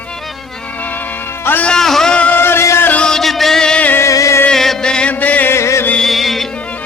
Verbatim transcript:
अल्लाह होर अरूज दे